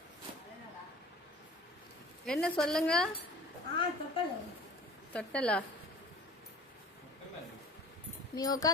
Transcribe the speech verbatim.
என்ன சொல்லுங்க? தொட்டலா? நீ உட்காந்து